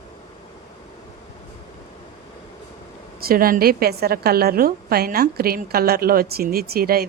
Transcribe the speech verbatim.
చూడండి పెసర కలరు పైన క్రీమ్ కలర్లో వచ్చింది చీర.